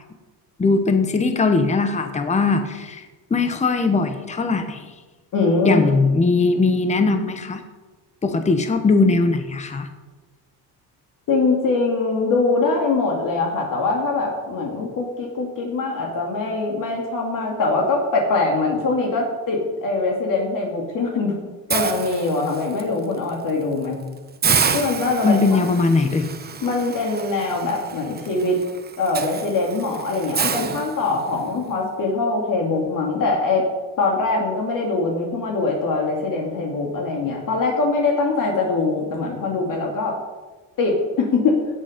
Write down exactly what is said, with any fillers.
ดูเป็นซีรีส์เกาหลีนี่แหละค่ะแต่ว่าไม่ค่อยบ่อยเท่าไหร่อือย่างมมีมีแนะนำไหมคะปกติชอบดูแนวไหนอะคะจริงๆดูได้หมดเลยอะค่ะแต่ว่าถ้าแบบเหมือนกุ๊กกิ๊กกุ๊กกิ๊กมากอาจจะไม่ไม่ชอบมากแต่ว่าก็แปลกๆเหมือนช่วงนี้ก็ติดไอ้ Resident Playbook ที่มันมันยังมีอยู่อะค่ะไม่ไม่รู้คุณออยเคยดูไหมที่มันน่าจะมันเป็นแนเป็นวประมาณไหนเอ่ยมันเป็นแนวแบบเหมือนชีวิตเอ่อ resident หมออะไรเงี้ยมันเป็นภาคต่อของ Hospital Playbook มั้งแต่ไอตอนแรกมันก็ไม่ได้ดูมันเพิ่งมาดูไอตัว Resident Playbook อะไรเงี้ยตอนแรกก็ไม่ได้ตั้งใจจะดูแต่เหมือนพอดูไปแล้วก็ติด